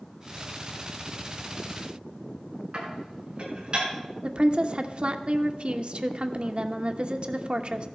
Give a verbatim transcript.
The princess had flatly refused to accompany them on the visit to the fortress.